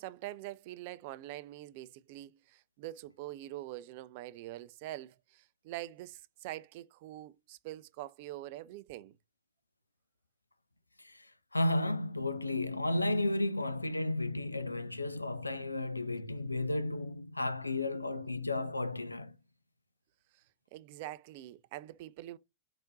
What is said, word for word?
Sometimes I feel like online me is basically the superhero version of my real self, like this sidekick who spills coffee over everything. Haha, totally. Online you are very confident, witty, adventurous. Offline you are debating whether to have cereal or pizza for dinner. Exactly. And the people you